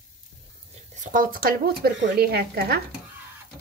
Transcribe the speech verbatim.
تبقاو تقلبوا وتبركوا عليه هكا. ها